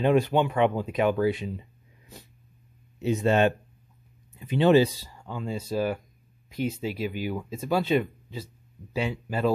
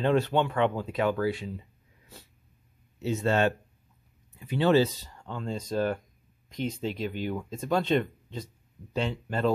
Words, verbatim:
I noticed one problem with the calibration is that if you notice on this uh, piece they give you, it's a bunch of just bent metal